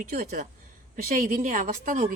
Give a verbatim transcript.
വെച്ചതാ. പക്ഷെ ഇതിന്റെ അവസ്ഥ നോക്കി.